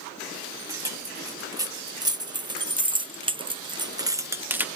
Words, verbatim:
(no speech)